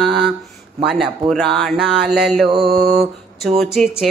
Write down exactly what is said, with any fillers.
మన పురాణాలలో చూచి